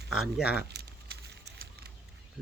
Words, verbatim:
อ่านยาก